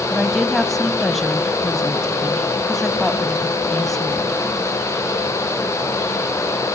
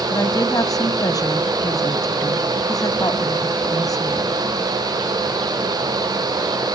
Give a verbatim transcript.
but I do have some pleasure in proposing it to him, because I thought that it would please him.